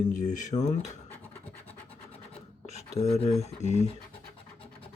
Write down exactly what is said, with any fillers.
pięćdziesiąt cztery i